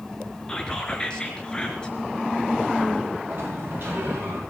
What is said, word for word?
I got a missing fruit.